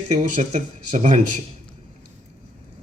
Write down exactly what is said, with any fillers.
તેઓ સતત સભાન છે.